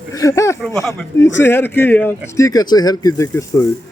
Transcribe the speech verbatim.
Цей гарки, а скільки цей гарки таки стоїть?